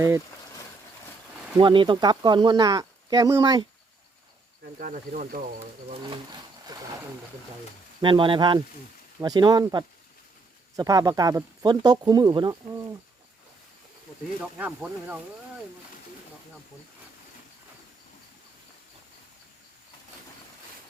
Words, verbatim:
งวดนี้ต้องกลับก่อนงวดหน้าแก้มือไหมงานการอาชีพนอนต่อแต่ว่ามีอากาศมันเป็นใจแม่นบ่นายพันว่าสินอนปัดสภาพอากาศฝนตกคู่มือพุ่นเนาะปกติดอกงามผลพี่น้องเอ้ยดอกงามผล